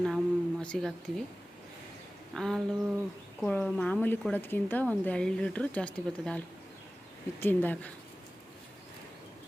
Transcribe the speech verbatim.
ನಾವು ಹಸಿಗೆ ಹಾಕ್ತೀವಿ. ಹಾಲು ಕೊ ಮಾಮೂಲಿ ಕೊಡೋದಕ್ಕಿಂತ ಒಂದು ಎರಡು ಲೀಟ್ರ್ ಜಾಸ್ತಿ ಬರ್ತದೆ ಹಾಲು ಎತ್ತಿಂದಾಗ.